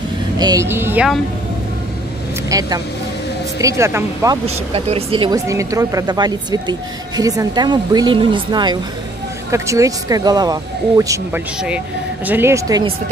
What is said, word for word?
И я это, встретила там бабушек, которые сидели возле метро и продавали цветы. Хризантемы были, ну не знаю, как человеческая голова. Очень большие. Жалею, что я не сфотографировала.